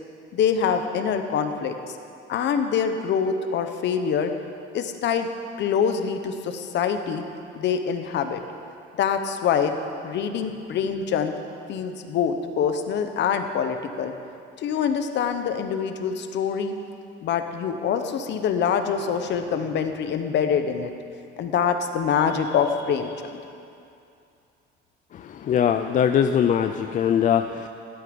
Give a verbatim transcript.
they have inner conflicts, and their growth or failure is tied closely to society they inhabit. That's why reading Premchand feels both personal and political. Do you understand the individual story, but you also see the larger social commentary embedded in it? And that's the magic of Premchand. Yeah, that is the magic. And uh,